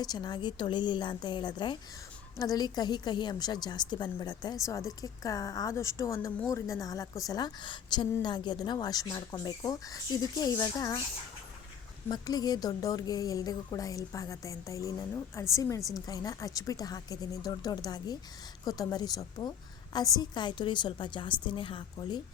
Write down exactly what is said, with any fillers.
ಚೆನ್ನಾಗಿ ತೊಳಿಲಿಲ್ಲ ಅಂತ ಹೇಳಿದ್ರೆ ಅದರಲ್ಲಿ ಕಹಿ ಕಹಿ ಅಂಶ ಜಾಸ್ತಿ ಬಂದ್ಬಿಡುತ್ತೆ. ಸೊ ಅದಕ್ಕೆ ಕ ಆದಷ್ಟು ಒಂದು ಮೂರಿಂದ ನಾಲ್ಕು ಸಲ ಚೆನ್ನಾಗಿ ಅದನ್ನು ವಾಶ್ ಮಾಡ್ಕೊಬೇಕು. ಇದಕ್ಕೆ ಇವಾಗ ಮಕ್ಕಳಿಗೆ ದೊಡ್ಡವ್ರಿಗೆ ಎಲ್ರಿಗೂ ಕೂಡ ಹೆಲ್ಪ್ ಆಗುತ್ತೆ ಅಂತ ಇಲ್ಲಿ ನಾನು ಹಸಿಮೆಣಸಿನ್ಕಾಯಿನ ಹಚ್ಬಿಟ್ಟು ಹಾಕಿದ್ದೀನಿ ದೊಡ್ಡ ದೊಡ್ಡದಾಗಿ. ಕೊತ್ತಂಬರಿ ಸೊಪ್ಪು, ಹಸಿ ಕಾಯಿ ತುರಿ ಸ್ವಲ್ಪ ಜಾಸ್ತಿನೇ ಹಾಕ್ಕೊಳ್ಳಿ.